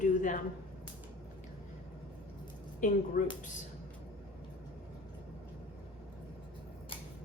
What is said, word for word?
do them in groups.